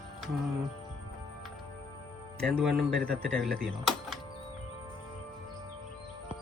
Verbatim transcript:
දැන් දුවන්නම් බැරි තත්ත්වයට ඇවිල්ලා තියෙනවා.